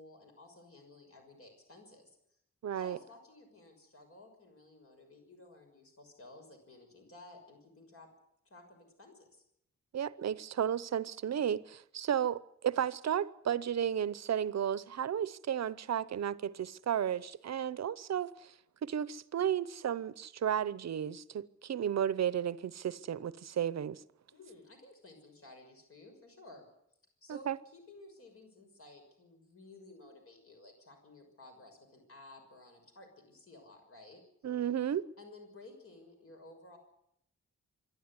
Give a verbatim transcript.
and I'm also handling everyday expenses. Right. Plus, watching your parents struggle can really motivate you to learn useful skills like managing debt and keeping track track of expenses. Yep, makes total sense to me. So, if I start budgeting and setting goals, how do I stay on track and not get discouraged? And also, could you explain some strategies to keep me motivated and consistent with the savings? Hmm, I can explain some strategies for you for sure. So, Okay. keeping your savings in sight can really motivate you, like tracking your progress with an app or on a chart that you see a lot, right? Mm-hmm. And then breaking your overall